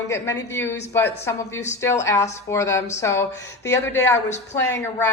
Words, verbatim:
don't get many views, but some of you still ask for them. So the other day I was playing around